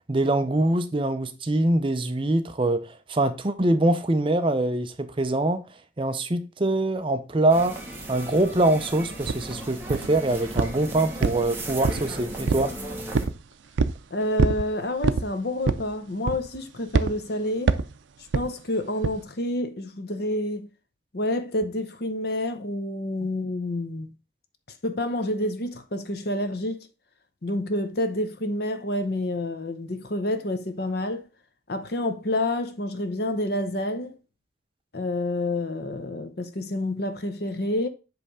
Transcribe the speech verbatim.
Des langoustes, des langoustines, des huîtres, euh, enfin tous les bons fruits de mer, euh, ils seraient présents. Et ensuite, euh, en plat, un gros plat en sauce, parce que c'est ce que je préfère, et avec un bon pain pour euh, pouvoir saucer. Et toi? Euh, ah ouais, c'est un bon repas. Moi aussi, je préfère le salé. Je pense que en entrée, je voudrais, ouais, peut-être des fruits de mer ou je peux pas manger des huîtres parce que je suis allergique. Donc euh, peut-être des fruits de mer, ouais, mais euh, des crevettes, ouais, c'est pas mal. Après, en plat, je mangerais bien des lasagnes euh, parce que c'est mon plat préféré.